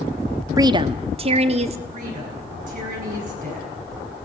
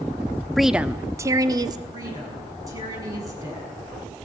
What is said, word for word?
Freedom. Tyranny's freedom. Tyranny's dead.